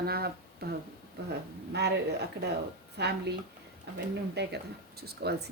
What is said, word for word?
నా మ్యారేజ్ అక్కడ ఫ్యామిలీ అవన్నీ ఉంటాయి కదా చూసుకోవాల్సి.